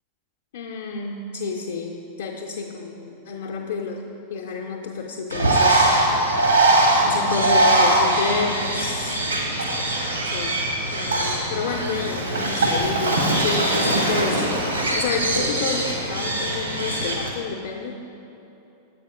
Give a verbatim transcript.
Mm, sí, sí, de hecho sí, como es más rápido lo- viajar en moto, pero sí tiene esa, esa cosa de que no llegas, sí, eh, pero bueno, digamos, en nuestro día, sí, bastante así, o sea, yo siento que todo, cada un- en nuestra edad, pues depende,